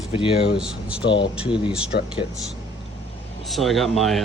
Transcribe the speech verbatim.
This video is installed to these strut kits. So I got my